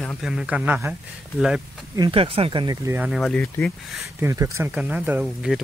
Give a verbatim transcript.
यहाँ पे हमें करना है लैब इन्फेक्शन करने के लिए आने वाली है टीम, तो इन्फेक्शन करना है तो गेट